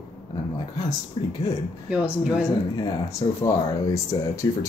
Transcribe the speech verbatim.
And I'm like, wow, this is pretty good. You always enjoy them? Yeah, so far, at least uh, two for two.